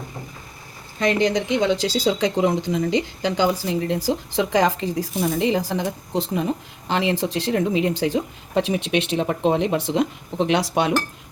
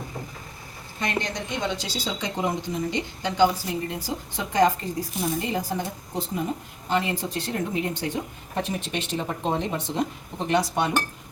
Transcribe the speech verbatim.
Hi అండి అందరికీ. ఇవాళ వచ్చేసి సొరకాయ కూర వండుతున్నానండి. దానికి కావాల్సిన ఇంగ్రీడియంట్స్: సొరకాయ హాఫ్ కేజీ తీసుకున్నానండి, ఇలా సన్నగా కోసుకున్నాను. ఆనియన్స్ వచ్చేసి రెండు మీడియం సైజు, పచ్చిమిర్చి పేస్ట్ ఇలా పట్టుకోవాలి బరుసుగా, ఒక గ్లాస్ పాలు,